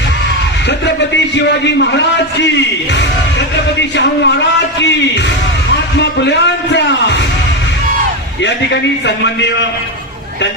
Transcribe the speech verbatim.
छत्रपती शिवाजी महाराज की, छत्रपती शाहू महाराज की, महात्मा फुलेंचा या ठिकाणी सन्माननीय